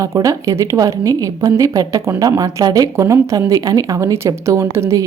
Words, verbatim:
కూడా ఎదుటి వారిని ఇబ్బంది పెట్టకుండా మాట్లాడే గుణం తంది అని అవని చెప్తూ ఉంటుంది.